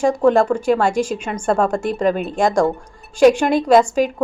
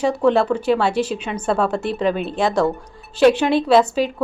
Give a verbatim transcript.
कोल्हापूरचे माजी शिक्षण सभापती प्रवीण यादव, शैक्षणिक व्यासपीठ